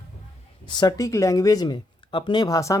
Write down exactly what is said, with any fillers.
सटीक लैंग्वेज में अपने भाषा